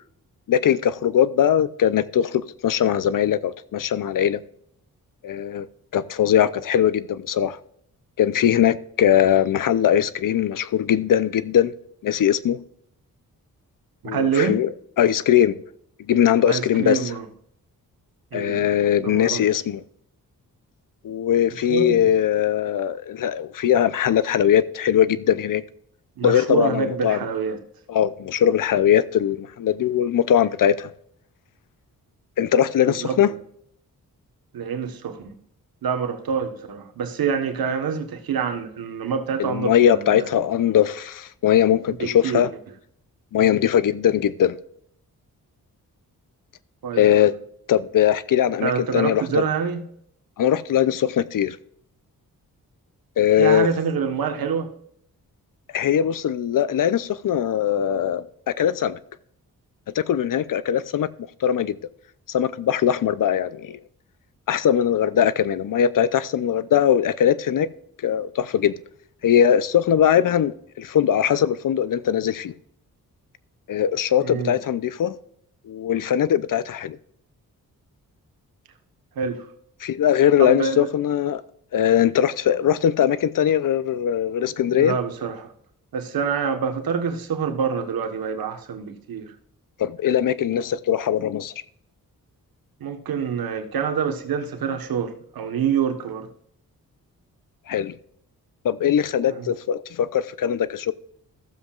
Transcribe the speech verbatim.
لكن كخروجات بقى، كانك تخرج تتمشى مع زمايلك او تتمشى مع العيله، آه، كانت فظيعه، كانت حلوه جدا بصراحه. كان في هناك آه، محل ايس كريم مشهور جدا جدا، ناسي اسمه. محل ايه؟ وفي ايس كريم، تجيب من عنده ايس ايس كريم بس. كريم. آه، ناسي اه. اسمه. وفي مشهور. آه، لا، وفي محلات حلويات حلوه جدا هناك. ده غير طبعا مشهور هناك المطاعم. بالحلويات. اه، مشهوره بالحلويات المحلات دي والمطاعم بتاعتها. انت رحت العين السخنه؟ بالظبط. العين السخنة، لا ما رحتهاش بصراحة، بس يعني كان ناس بتحكي لي عن المياه بتاعتها أنضف الميه من بتاعتها انضف ميه ممكن تشوفها، بكتير. ميه نظيفه جدا جدا. كويس أوي. آه، طب احكي لي عن أنت اماكن أنت تانية جربت رحتها. تزورها يعني؟ انا رحت العين السخنه كتير. فيها آه، حاجة تانية غير المياه الحلوة؟ هي بص، ال- العين السخنه آه، اكلات سمك. هتاكل من هناك اكلات سمك محترمه جدا. سمك البحر الاحمر بقى يعني احسن من الغردقه كمان، الميه بتاعتها احسن من الغردقه، والاكلات هناك آه، تحفه جدا. هي السخنه بقى عيبها إن الفندق على حسب الفندق اللي انت نازل فيه. آه، الشواطئ امم. بتاعتها نظيفه، والفنادق بتاعتها حلوه. حلو. في بقى غير طب العين السخنه. آه، انت رحت في... رحت انت اماكن تانية غير غير لا اسكندريه؟ بصراحة، بس أنا بقى في تارجت السفر بره دلوقتي بقى يبقى أحسن بكتير. طب ايه الاماكن اللي نفسك تروحها بره مصر؟ ممكن كندا، بس دي نسافرها شغل، أو نيويورك برضه. حلو. طب ايه اللي خلاك تف... تفكر في كندا كشغل؟